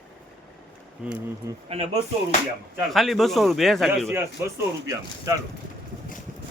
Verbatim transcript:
અને બસો રૂપિયામાં ચાલો, ખાલી બસો રૂપિયા સાચી બસો રૂપિયામાં ચાલો.